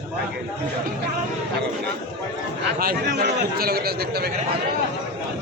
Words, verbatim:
ভাই ফুড চালকের কাছে দেখতে হবে এখানে